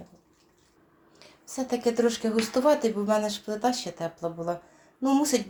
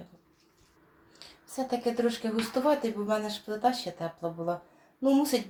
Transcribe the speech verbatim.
Все-таки трошки густувати, бо в мене ж плита ще тепла була. Ну, мусить